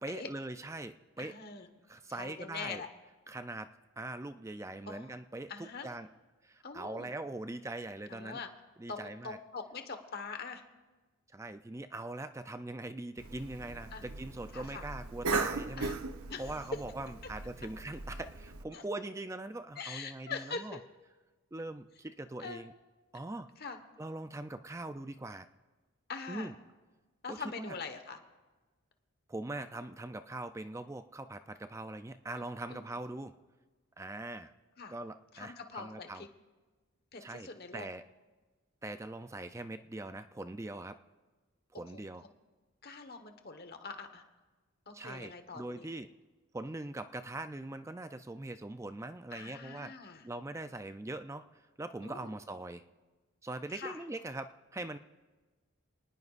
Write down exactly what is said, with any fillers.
เป๊ะเลยใช่ เปเออ ๊ะ ค ไใซช่กต็ได้ แน่แหละ ขนาด อา ลูกใหญ่ ๆ เอห๋อ มือนกันเป๊ะทุกอะฮะ อย่าง โอ้ เอาแล้ว โอ้โฮ ดีใจใหญ่เลยเอตอนนั้น อ ดีตก ใจมาก ตก ตกไม่จกตา อา ใช่ ทีนี้เอาแล้วจะทำยังไงดี จะกินยังไงล่ะ อา จะกินสดก็ไม่ค่ะ กล้า กลัว ตาย ใช่ไหม เพราะว่าเขาบอกว่าอาจจะถึง ขั้นตาย ผมกลัวจริง ๆ ตอนนั้นก็ เอา เอายังไงดีเนาะ เริ่มคิดกับตัวเอง เออ อ๋อ ค่ะ เราลองทำกับข้าวดูดีกว่า อา อืม แล้ก็ควทิำดวเมนู่า อะไรอะคะ? ผมอะทำ ทำกับข้าวเป็น ก็พวกข้าวผัด ผัดกะเพรา อะไรเงี้ย อา ลองทำกะเพราดู อา ค่ะ ก็ ล ทอะ ำกะเพทราำกใะส่เพรา พริก เผ็ดใช่ ที่สุดในโแตลก ่ แต่จะลองใส่แค่เม็ดเดียวนะ ผลเดียวอะครับ ผโอ้โฮ ลเดียว กล้าลองเป็นผลเลยเหรอ? อา ๆ ๆ โอเค ใช่ ยังไงต่อทีนโดยทีี่? ผลหนึ่งกับกระทะหนึ่งมันก็น่าจะสมเหตุสมผลมั้ง อะไรอเงี้ย เพราะว่าา เราไม่ได้ใส่เยอะเนาะ แล้วผอมืก็เอามาม ซอย ซอยเป็นเล็ก ค่ะ ๆ ๆ ๆ อะครับ ให้มัน